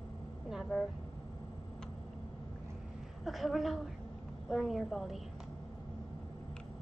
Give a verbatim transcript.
Never. Okay, we're now wearing your body.